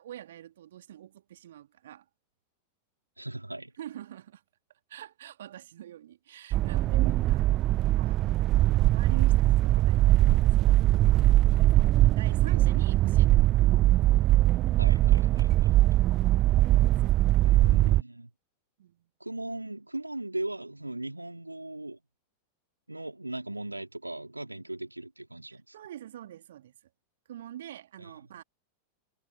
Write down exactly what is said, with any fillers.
親がやるとどうしても怒ってしまうから。はい。私のように。なので、周りの人たちが第三者に教えてもらう。公文、公文ではその日本語のなんか問題とかが勉強できるっていう感じなんですか？そうです、そうです、そうです。公文で、あの、まあ